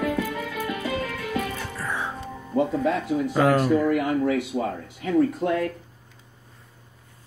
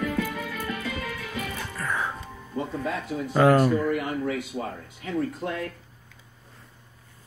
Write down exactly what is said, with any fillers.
Welcome back to Inside um, Story. I'm Ray Suarez. Henry Clay.